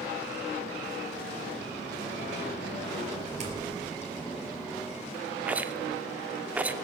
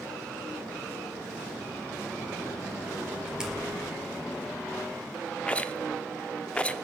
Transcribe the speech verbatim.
(no speech)